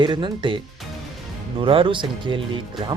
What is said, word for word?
ಸೇರಿದಂತೆ ನೂರಾರು ಸಂಖ್ಯೆಯಲ್ಲಿ ಗ್ರಾಮ